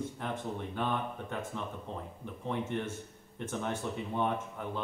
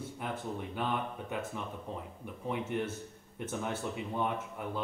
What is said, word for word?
Absolutely not, but that's not the point. The point is, it's a nice looking watch. I love